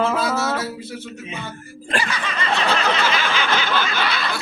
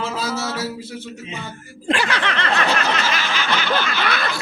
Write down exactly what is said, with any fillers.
Orang yang bisa suntik mati.